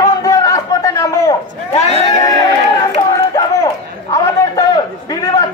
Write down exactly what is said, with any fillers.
রাজপথে নামবো, যাবো। আমাদের তো বিনিময়